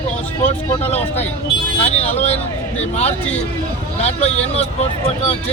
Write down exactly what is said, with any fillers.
sports కోటాలో వస్తాయి, కానీ నలభై మార్చి దాంట్లో ఎన్నో స్పోర్ట్స్ కోటా వచ్చి